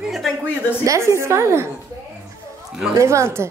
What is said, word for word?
Fica tranquilo, assim. Desce a escada. Levanta.